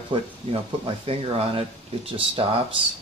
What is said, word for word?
Put, you know, put my finger on it, it just stops.